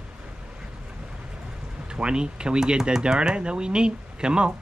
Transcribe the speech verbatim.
twenty. Can we get the data that we need? Come on.